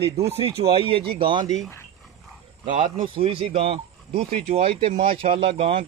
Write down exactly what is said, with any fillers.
दूसरी चुवाई है जी गां दी, रात नू सूई सी गां, दूसरी चुवाई ते माशाअल्लाह गां